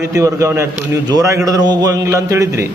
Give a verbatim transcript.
ಮಾಹಿತಿ ವರ್ಗಾವಣೆ ಆಗ್ತದೆ, ನೀವು ಜೋರಾಗಿ ಹಿಡಿದ್ರೆ ಹೋಗುವಂಗಿಲ್ಲ ಅಂತ ಹೇಳಿದ್ರಿ.